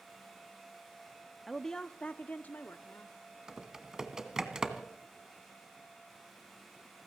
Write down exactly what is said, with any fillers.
I will be off back again to my work now.